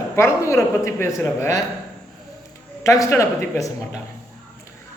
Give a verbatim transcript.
பரந்தூரை பற்றி பேசுகிறவன் டங்ஸ்டனை பற்றி பேச மாட்டான்.